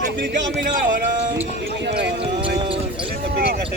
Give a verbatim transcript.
Hindi kami na.